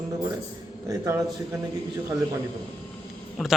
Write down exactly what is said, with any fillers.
করে, তাই তারা সেখানে গিয়ে কিছু খালে পানি পাবে।